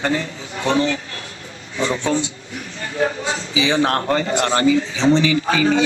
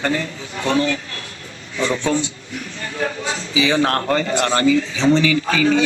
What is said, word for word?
এখানে কোনো রকম ইয়ে না হয়, আর আমি হিউম্যানিটি নিয়ে